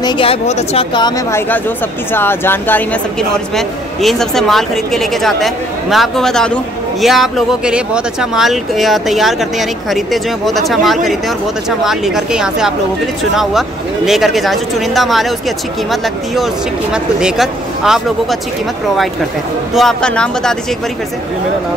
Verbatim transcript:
नहीं क्या है, बहुत अच्छा काम है भाई का, जो सबकी जानकारी में, सबकी नॉलेज में ये इन सबसे माल खरीद के लेके जाता है। मैं आपको बता दूं, ये आप लोगों के लिए बहुत अच्छा माल तैयार करते हैं, यानी खरीदते जो है बहुत अच्छा माल खरीदते हैं और बहुत अच्छा माल लेकर के यहाँ से आप लोगों के लिए चुना हुआ लेकर के जाए। जो चुनिंदा माल है उसकी अच्छी कीमत लगती है और उसकी कीमत को देकर आप लोगों को अच्छी कीमत प्रोवाइड करते हैं। तो आपका नाम बता दीजिए एक बार फिर से। मेरा नाम